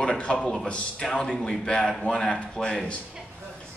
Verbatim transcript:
wrote a couple of astoundingly bad one-act plays.